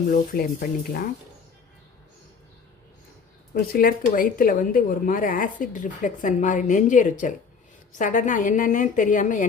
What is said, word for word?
Low flame பண்ணிக்கலாம். ஒரு சிலருக்கு வயிற்றில் வந்து ஒரு மாதிரி ஆசிட் ரிஃப்ளெக்ஷன் மாதிரி நெஞ்செரிச்சல் சடனாக என்னென்னு தெரியாமல்